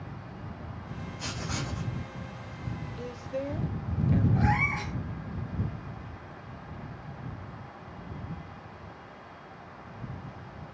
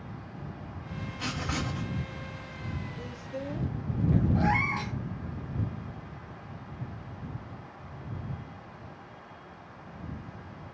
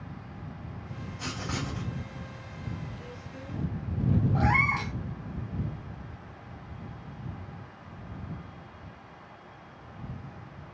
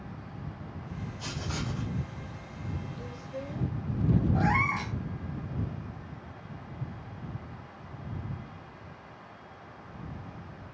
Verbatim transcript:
Is there?